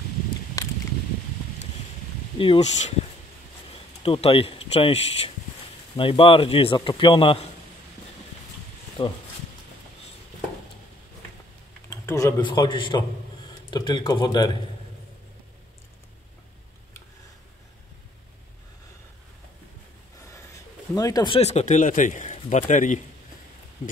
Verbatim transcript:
I już tutaj część najbardziej zatopiona. To tu, żeby wchodzić, to, to tylko wodery. No i to wszystko, tyle tej baterii